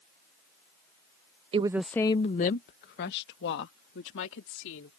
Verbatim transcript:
It was the same limp, crushed walk which Mike had seen